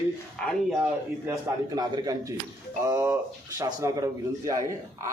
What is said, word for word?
आणि या इथल्या स्थानिक नागरिकांची शासनाकडे विनंती आहे।